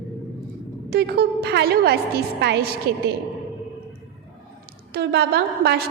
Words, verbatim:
তুই খুব ভালোবাসতিস পায়েস খেতে। তোর বাবা বাস